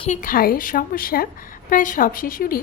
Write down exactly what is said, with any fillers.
খেয়ে খায়ের সমস্যা প্রায় সব শিশুরই